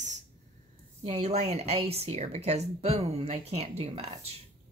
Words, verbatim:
Yeah, you lay an ace here because, boom, they can't do much.